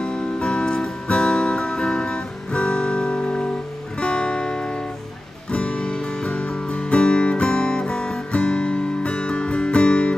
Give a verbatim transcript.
(no speech)